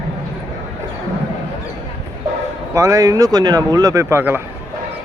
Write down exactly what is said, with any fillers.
வாங்க இன்னும் கொஞ்சம் நம்ம உள்ளே போய் பார்க்கலாம்.